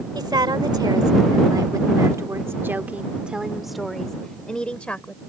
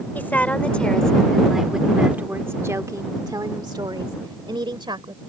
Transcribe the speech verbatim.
He sat on the terrace in the moonlight with them afterwards, joking, telling them stories, and eating chocolate.